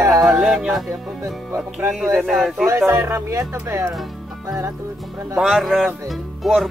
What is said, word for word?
La leña. Voy comprando esa, toda esa herramienta, pero más para adelante voy comprando barras,